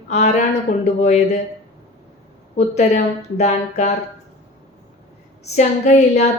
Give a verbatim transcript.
ആരാണ് കൊണ്ടുപോയത്? ഉത്തരം ദാൻകാർ. ശങ്കയില്ലാത്ത